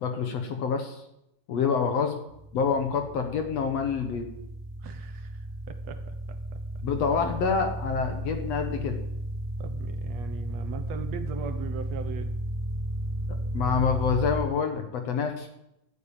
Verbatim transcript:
باكله شكشوكه بس وبيبقى غصب، ببقى مكتر جبنه وملي البيض. بيضه واحده على جبنه قد كده. طب يعني ما, ما انت البيتزا برضه بيبقى فيها بيض. ما ما- زي ما بقول لك بتناسى.